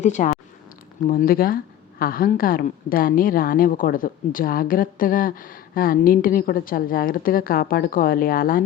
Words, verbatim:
ఇది చా ముందుగా అహంకారం, దాన్ని రానివ్వకూడదు. జాగ్రత్తగా అన్నింటినీ కూడా చాలా జాగ్రత్తగా కాపాడుకోవాలి. అలానే